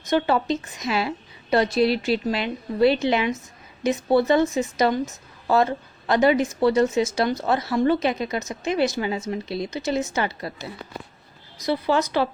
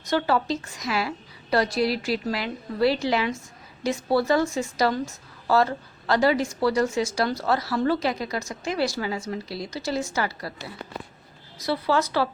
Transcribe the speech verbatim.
सो topics हैं tertiary treatment, wetlands, disposal systems और other disposal systems, और हम लोग क्या क्या कर सकते हैं वेस्ट मैनेजमेंट के लिए। तो चलिए स्टार्ट करते हैं। So first topic